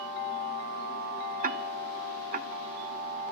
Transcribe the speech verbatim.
(no speech)